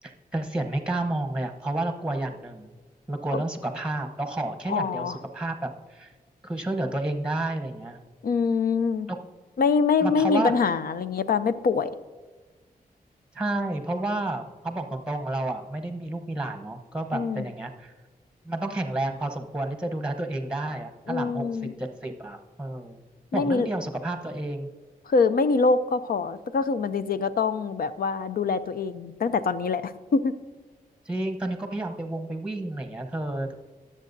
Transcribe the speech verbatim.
แต่เสียนไม่กล้ามองเลยอะเพราะว่าเรากลัวอย่างหนึ่งเรากลัวเรื่องสุขภาพเราขอแค่อ๋ออย่างเดียวสุขภาพแบบคือช่วยเหลือตัวเองได้อะไรเงี้ยอืแล้วมไม่ไม่ไม่มันเพราะว่า มีปัญหาอะไรเงี้ยป่ะไม่ป่วยใช่เพราะว่าเขาบอกตรงๆเราอ่ะไม่ได้มีลูกมีหลานเนาะก็แบอืมบเป็นอย่างเงี้ยมันต้องแข็งแรงพอสมควรที่จะดูแลตัวเองได้อ่ะอืถ้าหลังหกสิบเจ็ดมสิบอ่ะเออห่วไม่มี งเรื่องเดียวสุขภาพตัวเองคือไม่มีโรคก็พอก็คือมันจริงๆก็ต้องแบบว่าดูแลตัวเองตั้งแต่ตอนนี้แหละ จริงตอนนี้ก็พยายามไปวงไปวิ่งอะไรอย่างเงี้ยเธอ